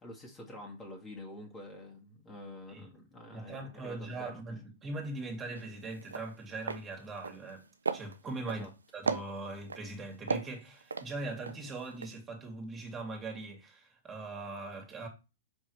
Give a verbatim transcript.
È lo stesso Trump alla fine, comunque, eh, Sì. Ma è Trump creato già, ma certo. prima di diventare presidente, Trump già era miliardario, eh. Cioè, come mai è Esatto. diventato il presidente? Perché già aveva tanti soldi, si è fatto pubblicità magari eh, a